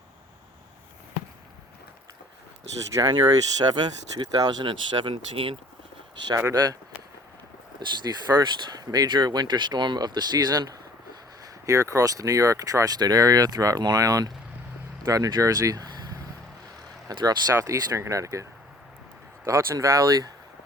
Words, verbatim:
This is January seventh, two thousand seventeen, Saturday. This is the first major winter storm of the season here across the New York tri-state area, throughout Long Island, throughout New Jersey, and throughout southeastern Connecticut. The Hudson Valley